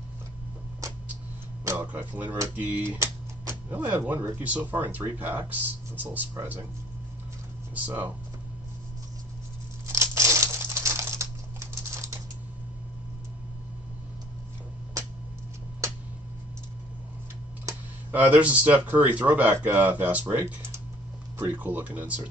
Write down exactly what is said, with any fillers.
Malachi Flynn rookie. I only had one rookie so far in three packs. That's a little surprising. So. Uh, there's a Steph Curry throwback uh, fast break. Pretty cool looking insert.